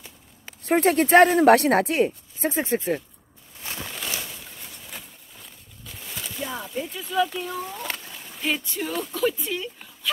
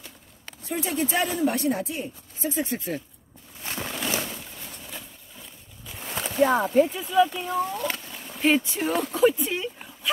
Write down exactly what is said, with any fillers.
솔직히 자르는 맛이 나지? 쓱쓱쓱쓱. 자, 배추 수확해요. 배추, 꼬치.